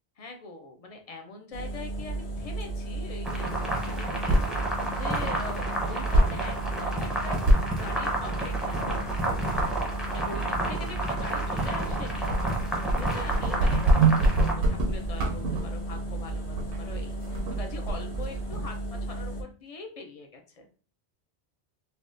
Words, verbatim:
হ্যাঁ গো, মানে এমন জায়গায় গিয়ে আমি থেমেছি এই যে আহ, ওই একদম একটা গাড়ির অপেক্ষা মানে ওই দিক থেকে যে ফোনটা চলে আসেনি, তবে ওই এই গাড়িটা একটু ভুলের দয়া বলতে পারো, ভাগ্য ভালো বলতে পারো, এই তো কাজে অল্প একটু হাত পা ছড়ার উপর দিয়েই পেরিয়ে গেছে।